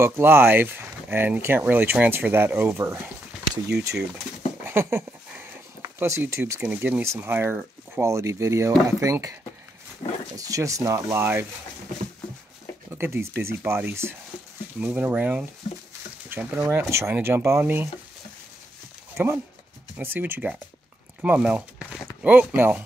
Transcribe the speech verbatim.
Facebook Live, and you can't really transfer that over to YouTube. Plus, YouTube's going to give me some higher quality video, I think. It's just not live. Look at these busybodies moving around, jumping around, trying to jump on me. Come on, let's see what you got. Come on, Mel. Oh, Mel.